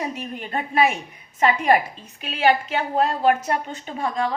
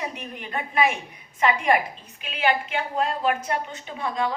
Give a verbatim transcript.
दी हुई है घटनाएं साठी आठ, इसके लिए आठ क्या हुआ है वरच्या पृष्ठभागावर